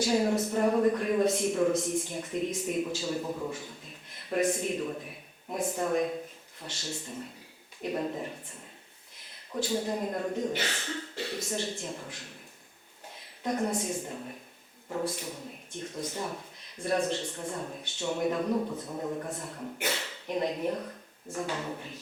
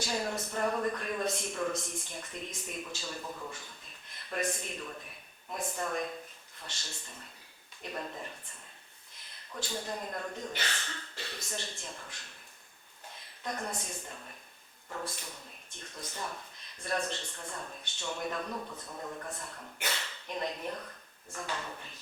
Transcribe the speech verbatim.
Звичайно, розправили крила всі проросійські активісти і почали погрожувати, переслідувати. Ми стали фашистами і бандеровцями. Хоч ми там і народились, і все життя прожили. Так нас і здали. Просто вони, ті, хто здав, зразу ж сказали, що ми давно подзвонили казакам. І на днях за вами приїдемо.